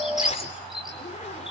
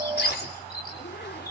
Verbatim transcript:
(no speech)